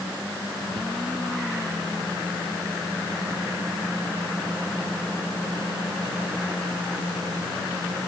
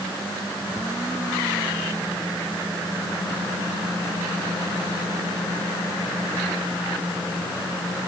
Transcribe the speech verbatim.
(no speech)